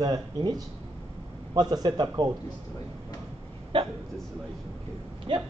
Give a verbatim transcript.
the image. What's the setup code? Distillation. Yeah. Distillation kit. Yep.